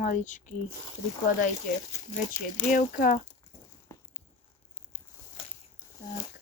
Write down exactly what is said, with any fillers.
maličky, prikladajte väčšie drievka. Tak.